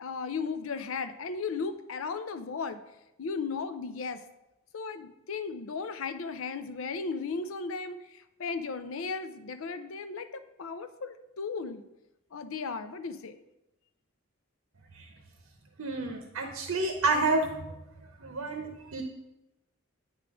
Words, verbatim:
uh, you moved your head and you looked around the wall. You knocked yes. So I think don't hide your hands wearing rings on them, paint your nails, decorate them like the powerful tool uh, they are. What do you say? Hmm. Actually, I have one